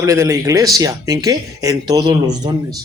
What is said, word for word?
de la iglesia. ¿En qué? En todos los dones.